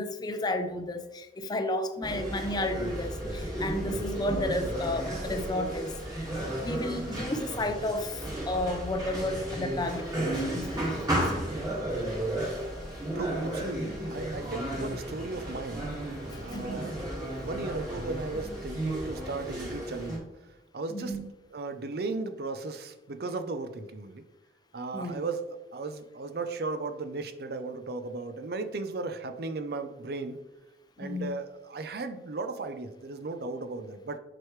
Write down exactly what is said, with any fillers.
this fields, I'll do this. If I lost my money, I'll do this. And this is what the res- uh, resort is. We will lose the sight of uh, whatever the target locations we will visit. True. See, I, I tell you one story of mine. One year ago, when I was thinking to start a YouTube channel, I was just uh, delaying the process because of the overthinking only. Uh, I was I was I was not sure about the niche that I want to talk about, and many things were happening in my brain, and uh, I had a lot of ideas. There is no doubt about that, but